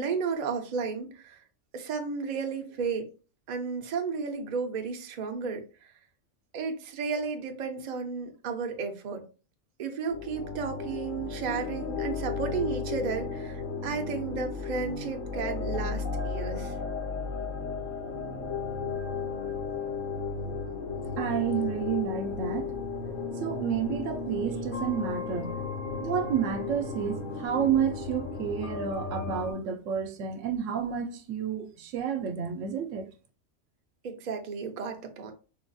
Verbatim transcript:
Online or offline, some really fade and some really grow very stronger. It really depends on our effort. If you keep talking, sharing, and supporting each other, I think the friendship can last years. I really like that. So maybe the pace doesn't matter. What matters is how much you care uh, about the person and how much you share with them, isn't it? Exactly, you got the point.